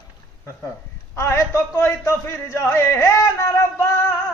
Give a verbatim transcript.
आए तो कोई तो फिर जाए है न रब्बा।